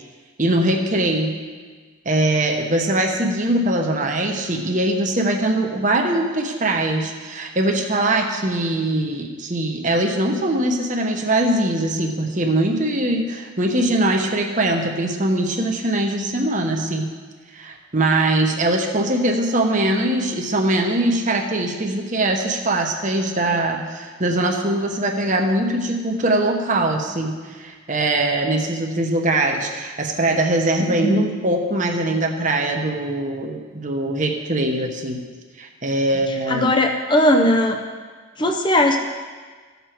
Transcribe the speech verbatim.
E no Recreio. É, você vai seguindo pela Zona Oeste e aí você vai tendo várias outras praias. Eu vou te falar que, que elas não são necessariamente vazias, assim, porque muito, muitos de nós frequentam, principalmente nos finais de semana, assim. Mas elas com certeza são menos, são menos características do que essas clássicas da, da Zona Sul. Você vai pegar muito de cultura local, assim, é, nesses outros lugares. Essa Praia da Reserva é indo um pouco mais além da praia do, do Recreio, assim. É... Agora, Ana, você acha...